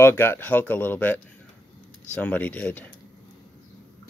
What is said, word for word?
Dog got Hulk a little bit. Somebody did.